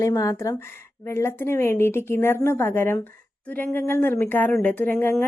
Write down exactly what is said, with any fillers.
മാത്രം വെള്ളത്തിന് വേണ്ടിയിട്ട് കിണറിന് പകരം തുരങ്കങ്ങൾ നിർമ്മിക്കാറുണ്ട്. തുരങ്കങ്ങൾ